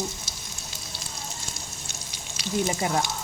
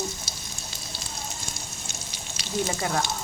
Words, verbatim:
జీలకర్ర